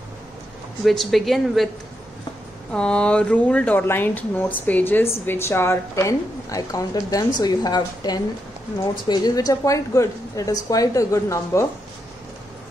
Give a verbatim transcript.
which begin with uh, ruled or lined notes pages, which are ten. I counted them, so you have ten notes pages, which are quite good. It is quite a good number.